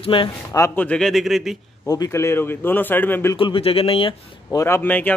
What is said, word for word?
इसमें आपको जगह दिख रही थी वो भी क्लियर होगी। दोनों साइड में बिल्कुल भी जगह नहीं है। और अब मैं क्या